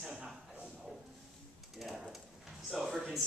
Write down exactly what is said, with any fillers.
I don't know. Yeah. So for